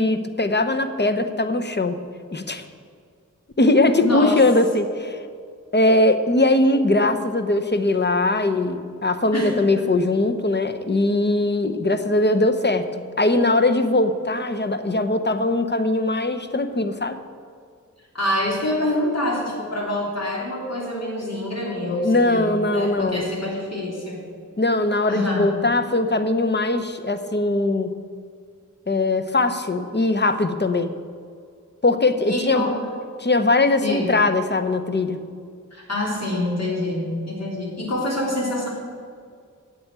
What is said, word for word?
e tu pegava na pedra que tava no chão e ia te puxando Nossa. assim. É, e aí, graças a Deus, cheguei lá e a família também foi junto, né? E graças a Deus deu certo. Aí na hora de voltar, já, da- já voltava num caminho mais tranquilo, sabe? Ah, isso que eu ia perguntar, se tipo, pra voltar era uma coisa menos íngreme ou Não, se, não, né, podia ser não. mais difícil. Não, na hora de Aham. voltar foi um caminho mais assim, é, fácil e rápido também. Porque t- E tinha, com... tinha várias assim Diga. entradas, sabe, na trilha. Ah, sim, entendi, entendi. E qual foi a sua sensação?